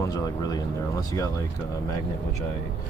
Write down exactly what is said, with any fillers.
ones are like really in there, unless you got like a magnet, which I